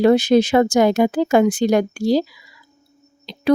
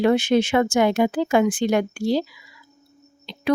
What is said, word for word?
সেই সব জায়গাতে কনসিলার দিয়ে একটু